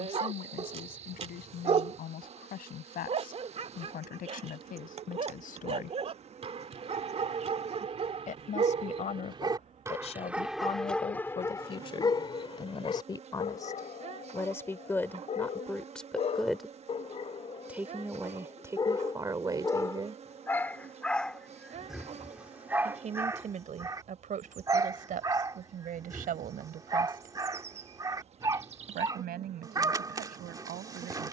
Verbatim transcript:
Some witnesses introduced many almost crushing facts in contradiction of his, Mitch's, story. It must be honorable. It shall be honorable for the future. And let us be honest. Let us be good, not brute, but good. Take me away. Take me far away, do you hear? He came in timidly, approached with little steps, looking very disheveled and depressed. Reprimanding Mitchell to cut short all further